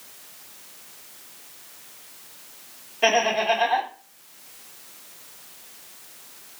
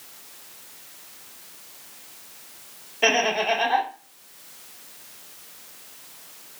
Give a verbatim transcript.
(no speech)